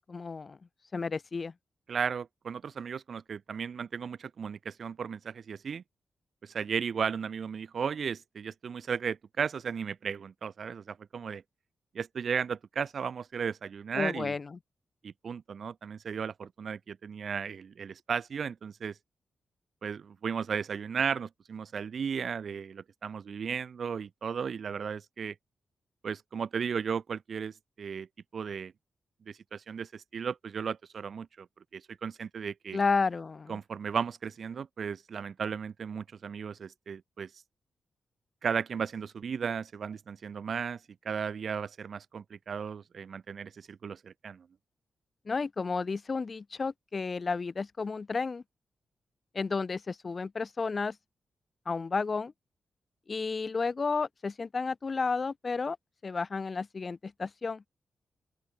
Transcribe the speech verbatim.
como se merecía. Claro, con otros amigos con los que también mantengo mucha comunicación por mensajes y así, pues ayer igual un amigo me dijo: "Oye, este, ya estoy muy cerca de tu casa", o sea, ni me preguntó, ¿sabes? O sea, fue como de: "Ya estoy llegando a tu casa, vamos a ir a Qué desayunar", y bueno. y punto, ¿no? También se dio la fortuna de que yo tenía el el espacio, entonces, pues fuimos a desayunar, nos pusimos al día de lo que estamos viviendo y todo, y la verdad es que, pues, como te digo, yo cualquier, este, tipo de de situación de ese estilo, pues yo lo atesoro mucho, porque soy consciente de que Claro. conforme vamos creciendo, pues, lamentablemente muchos amigos, este, pues, cada quien va haciendo su vida, se van distanciando más y cada día va a ser más complicado, eh, mantener ese círculo cercano, ¿no? No, y como dice un dicho, que la vida es como un tren en donde se suben personas a un vagón y luego se sientan a tu lado, pero se bajan en la siguiente estación.